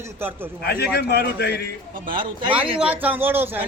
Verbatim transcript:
ઉતારતો છું. આજે કેમ બહાર ઉતારી? બહાર ઉતારી મારી વાત સાંભળો સાહેબ.